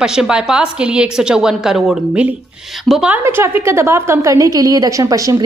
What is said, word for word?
पश्चिम bypass के लिए एक सौ चौवन करोड़ मिली। भोपाल में ट्रैफिक का दबाव कम करने के लिए दक्षिण पश्चिम